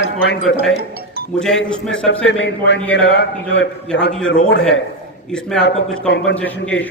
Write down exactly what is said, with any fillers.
point बताए, मुझे उसमें सबसे मेन पॉइंट ये लगा कि जो यहाँ की जो रोड है इसमें आपको कुछ कॉम्पनसेशन के